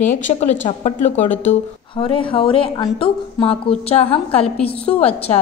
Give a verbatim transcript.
ప్రేక్షకులు చప్పట్లు కొడుతూ హౌరే హౌరే అంటూ మాకు ఉత్సాహం కల్పిస్తూ వచ్చారు.